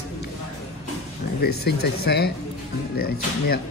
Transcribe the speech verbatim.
Đấy, vệ sinh sạch sẽ để anh xúc miệng.